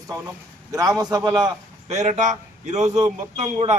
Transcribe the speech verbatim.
ఉన్నాం. గ్రామ సభల పేరట ఈరోజు మొత్తం కూడా